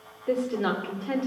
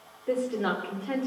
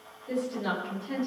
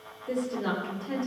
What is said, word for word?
This did not content